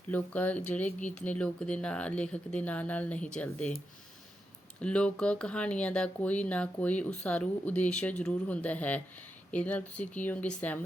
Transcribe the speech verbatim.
ਲੋਕਾਂ ਜਿਹੜੇ ਗੀਤ ਨੇ ਲੋਕ ਦੇ ਨਾਂ ਲੇਖਕ ਦੇ ਨਾਂ ਨਾਲ ਨਹੀਂ ਚੱਲਦੇ। ਲੋਕ ਕਹਾਣੀਆਂ ਦਾ ਕੋਈ ਨਾ ਕੋਈ ਉਸਾਰੂ ਉਦੇਸ਼ ਜ਼ਰੂਰ ਹੁੰਦਾ ਹੈ। ਇਹਦੇ ਨਾਲ ਤੁਸੀਂ ਕੀ ਹੋਗੇ? ਸਹਿਮਤ